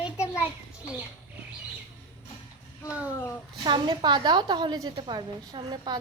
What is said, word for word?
যেতে পারছি না। সামনে পা দাও, তাহলে যেতে পারবে। সামনে পা